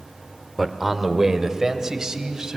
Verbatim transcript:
But on the way, the fancy sees